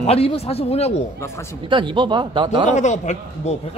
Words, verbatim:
발 입어 사십오냐고. 나 사십오. 일단 입어봐. 나 나랑 가다가 발 뭐